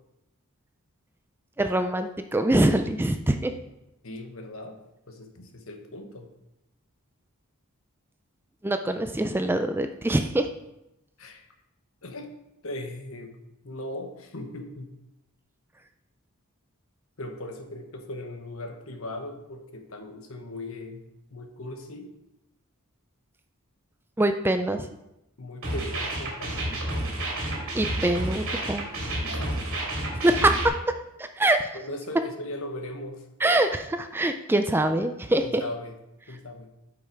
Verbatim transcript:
Qué romántico me saliste. Sí, ¿verdad? Pues es que ese es el punto. No conocí ese lado de ti. Eh, no, pero por eso quería que fuera en un lugar privado, porque también soy muy, eh, muy cursi, Muy penoso muy penoso. y peludo. Bueno, eso, eso ya lo veremos. ¿Quién sabe? ¿Quién sabe? ¿Quién sabe?